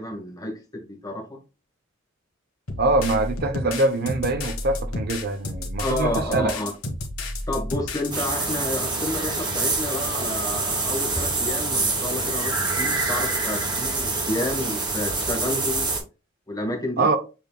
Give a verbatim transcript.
من هايك ستيب دي تعرفها؟ اه ما دي بتحجز قبلها بيومين باين وبتاع فتنجزها يعني المفروض ما تسألك. طب بص انت احنا قسمنا الرحله بتاعتنا بقى على اول ثلاث ايام ان شاء الله كده نروح فيه تعرف تشوف ايام تشتغلهم والاماكن دي. اه